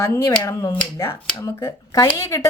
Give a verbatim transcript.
ഭംഗി വേണം എന്നൊന്നുമില്ല. നമുക്ക് കൈ കിട്ടുന്ന